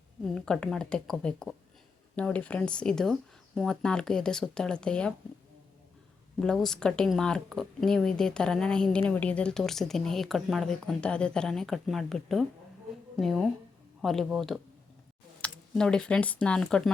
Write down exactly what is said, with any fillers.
Cut ಮಾಡಿ ತೆಕ್ಕೋಬೇಕು. ನೋಡಿ friends, ಇದು ಮೂವತ್ತ್ನಾಲ್ಕು ಎದೆ ಸುತ್ತಳತೆಯ ಬ್ಲೌಸ್ ಕಟ್ಟಿಂಗ್ ಮಾರ್ಕ್. ನೀವು ಇದೇ ಥರನೇ ನಾನು ಹಿಂದಿನ ವಿಡಿಯೋದಲ್ಲಿ ತೋರಿಸಿದ್ದೀನಿ ಹೇಗೆ ಕಟ್ ಮಾಡಬೇಕು ಅಂತ. ಅದೇ ಥರನೇ ಕಟ್ ಮಾಡಿಬಿಟ್ಟು ನೀವು ಹೊಲಿಬೋದು. ನೋಡಿ ಫ್ರೆಂಡ್ಸ್, ನಾನು ಕಟ್